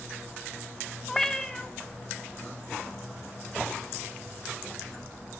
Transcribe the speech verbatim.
(no speech)